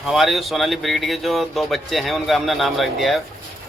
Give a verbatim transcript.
हमारे जो सोनाली ब्रीड के जो दो बच्चे हैं उनका हमने नाम रख दिया है